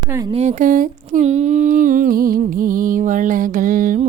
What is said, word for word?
കനകത്തിങ്ങിനി വളകൾ